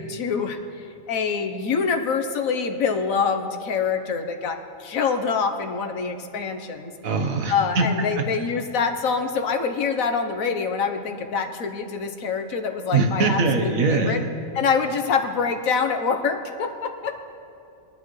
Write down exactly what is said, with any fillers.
to a universally beloved character that got killed off in one of the expansions. Uh, and they, they used that song. So I would hear that on the radio and I would think of that tribute to this character that was like my absolute Yeah. favorite. And I would just have a breakdown at work.